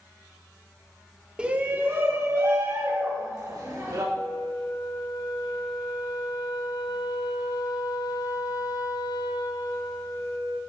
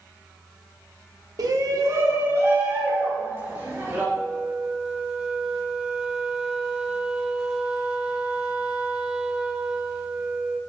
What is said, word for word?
(no speech)